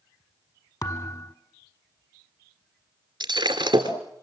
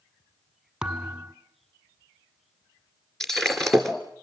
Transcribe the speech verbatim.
(no speech)